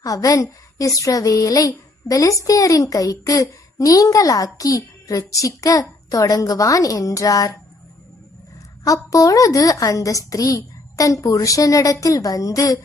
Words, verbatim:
அவன் இஸ்ரவேலை பெலிஸ்தியரின் கைக்கு நீங்களாக்கி ரட்சிக்க தொடங்குவான் என்றார். அப்பொழுது அந்த ஸ்திரீ தன் புருஷனிடத்தில் வந்து